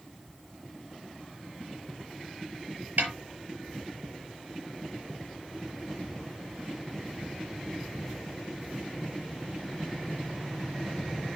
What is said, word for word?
(no speech)